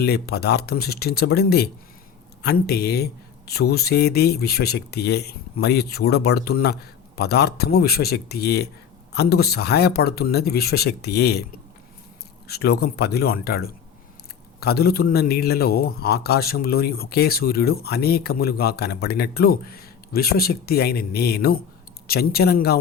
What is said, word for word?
వల్లే పదార్థం సృష్టించబడింది అంటే చూసేది విశ్వశక్తియే, మరియు చూడబడుతున్న పదార్థము విశ్వశక్తియే, అందుకు సహాయపడుతున్నది విశ్వశక్తియే. శ్లోకం పదిలో అంటాడు, కదులుతున్న నీళ్లలో ఆకాశంలోని ఒకే సూర్యుడు అనేకములుగా కనబడినట్లు విశ్వశక్తి అయిన నేను చంచలంగా